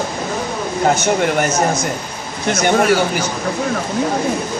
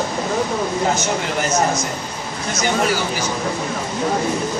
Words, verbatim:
Cayó, pero parecía, no sé, parecía mole con brillo.